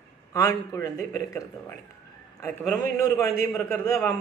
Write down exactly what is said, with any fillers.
ஆண் குழந்தை பிறக்கிறது அவளுக்கு. அதுக்கப்புறமும் இன்னொரு குழந்தையும் பிறக்கிறது. அவள்